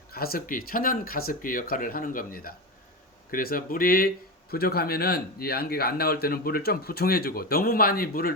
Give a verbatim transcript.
가습기, 천연 가습기 역할을 하는 겁니다. 그래서 물이 부족하면은 이 안개가 안 나올 때는 물을 좀 보충해주고, 너무 많이 물을